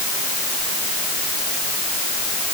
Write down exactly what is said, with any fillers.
(no speech)